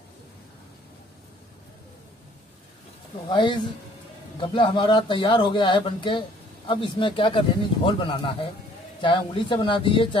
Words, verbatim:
तो गाइस गबला हमारा तैयार हो गया है बनके। अब इसमें क्या कर लेनी, झोल बनाना है, चाहे उंगली से बना दिए।